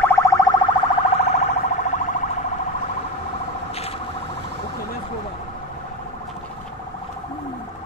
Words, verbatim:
Okay, let's go back.